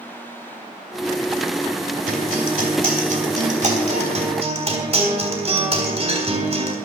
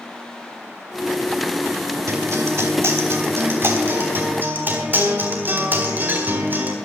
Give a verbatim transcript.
(no speech)